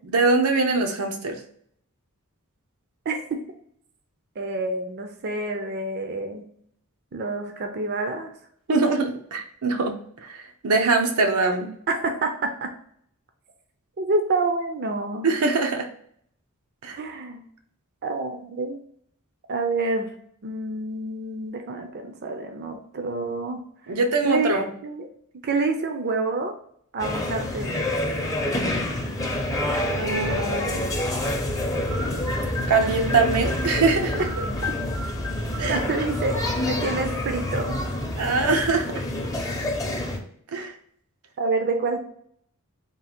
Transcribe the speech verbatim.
¿De dónde vienen los hámsters? Eh, no sé, de los capibaras. No, de Ámsterdam. Eso está bueno. Ay, a ver, mm, déjame pensar en otro. Yo ¿Qué tengo otro. le, qué le hice un huevo a un sartén? Caliéntame. Le dice, me tienes frito. Ah, A ver, ¿de cuál?